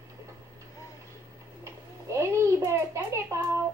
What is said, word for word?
Ini better thirty-four.